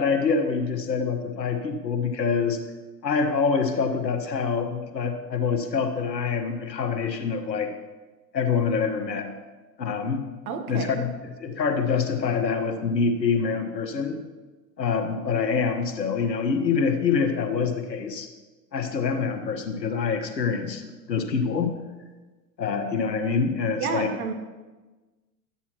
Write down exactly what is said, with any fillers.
idea of what you just said about the five people, because I've always felt that that's how, that I've always felt that I am a combination of like everyone that I've ever met. Um, okay. It's hard, it's hard to justify that with me being my own person, um, but I am still, you know, even if, even if that was the case, I still am my own person because I experienced those people, uh, you know what I mean? And it's yeah, like, from